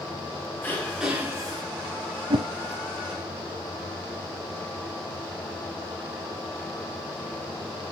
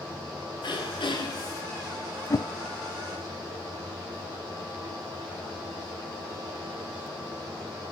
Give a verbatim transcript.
(no speech)